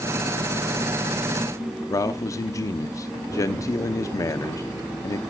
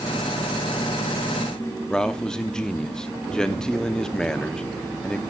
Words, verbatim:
Ralph was ingenious, genteel in his manners, and